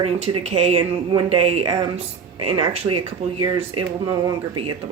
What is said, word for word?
starting to decay, and one day, um, in actually a couple years, it will no longer be at the